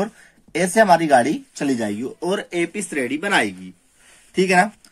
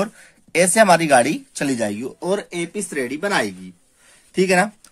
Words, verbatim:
ए से हमारी गाड़ी चली जाएगी और ए पी रेडी बनाएगी। ठीक है ना।